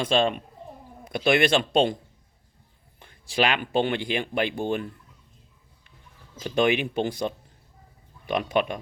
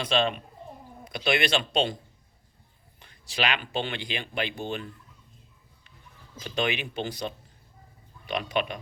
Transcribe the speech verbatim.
sao có tôi với sầm pung slap pung mà chỉ hiện bảy buồn có tôi đi pung sọt toàn phật đó